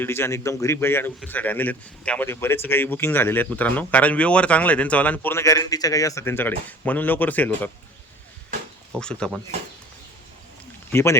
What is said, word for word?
लेडीचे आणि एकदम गरीब गाई आणि विक्रीसाठी आणलेले आहेत. त्यामध्ये बरेच काही बुकिंग झालेले आहेत मित्रांनो, कारण व्यवहार चांगला आहे त्यांचावाला आणि पूर्ण गॅरंटीच्या गाई असतात त्यांच्याकडे, म्हणून लवकर सेल होतात. पाहू शकता आपण. ही पण